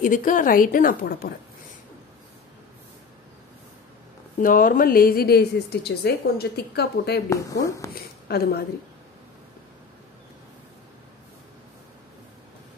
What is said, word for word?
இதுக்கு ரைட்டு நான் போட போறேன். நார்மல் லேசி டேசி ஸ்டிச்சஸே கொஞ்சம் திக்கா போட்டா எப்படி இருக்கும் அது மாதிரி.